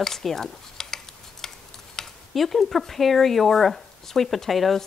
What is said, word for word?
of skin. You can prepare your sweet potatoes